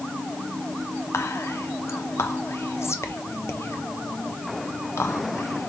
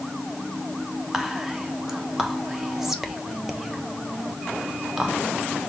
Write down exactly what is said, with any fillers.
I will always be with you all the